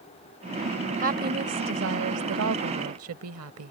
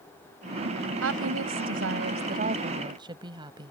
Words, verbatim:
Happiness desires that all people should be happy.